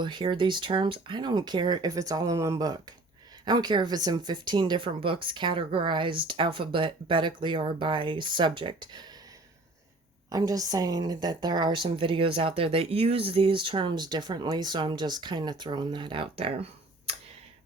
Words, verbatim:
hear these terms. I don't care if it's all in one book. I don't care if it's in fifteen different books categorized alphabetically or by subject. I'm just saying that there are some videos out there that use these terms differently, so I'm just kind of throwing that out there.